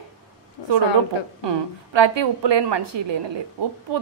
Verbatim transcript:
చూడు ఉప్పు ప్రతి ఉప్పు లేని మనిషి లేని లేదు ఉప్పు